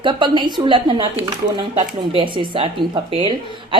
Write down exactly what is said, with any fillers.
Kapag naisulat na natin ito ng tatlong beses sa ating papel,